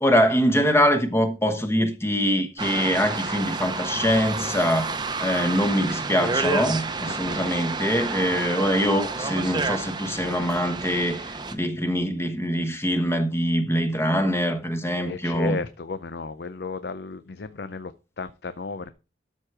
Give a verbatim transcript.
Ora, in generale, tipo, posso dirti che anche i film di fantascienza eh, non mi There it dispiacciono is. assolutamente. Eh, ora, io We're se- almost non so there. se tu sei un amante dei primi dei, dei film di Blade Runner, per E esempio. certo, come no, quello dal, mi sembra nell'ottantanove,